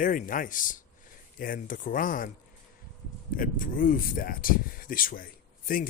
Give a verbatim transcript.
very nice. And the Quran approved that this way. Think